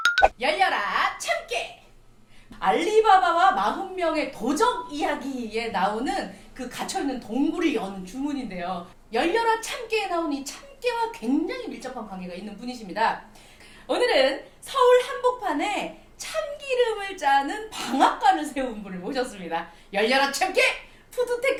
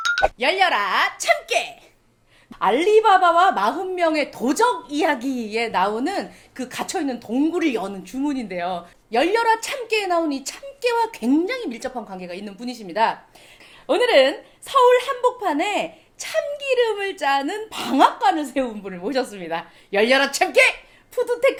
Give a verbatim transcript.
열려라 참깨! 알리바바와 마흔 명의 도적 이야기에 나오는 그 갇혀있는 동굴을 여는 주문인데요. 열려라 참깨에 나온 이 참깨와 굉장히 밀접한 관계가 있는 분이십니다. 오늘은 서울 한복판에 참기름을 짜는 방앗간을 세운 분을 모셨습니다. 열려라 참깨! 푸드테크